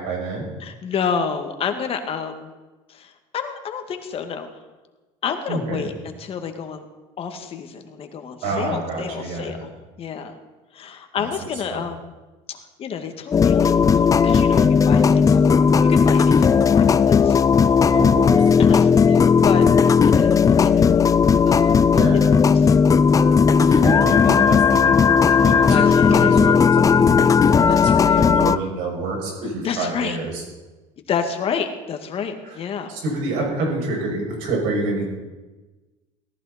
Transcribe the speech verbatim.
by then? No, I'm gonna, um I don't I don't think so, no. I'm gonna wait Okay. until they go on off season when they go on Ah, sale, sale, gotcha, yeah. sale. Yeah. I was That's what's gonna, up. um you know, they told me, like 'cause, you know, when you buy things on you can buy anything on Marketplace. Um, but, you know, when you, um, you know, if if you buy a Yeah, ticket and so it's like That's right. converting the words That's five right. minutes. That's right, that's right, yeah. So for the upcoming trigger trip, are you gonna